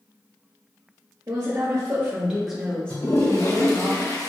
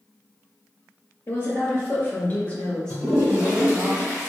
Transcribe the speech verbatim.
It was about a foot from Duke's nose, and very long.